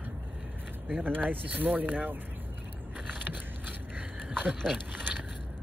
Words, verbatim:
We have a nice small now.